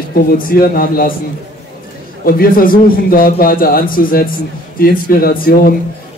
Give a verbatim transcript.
provozieren anlassen. Und wir versuchen dort weiter anzusetzen, die Inspiration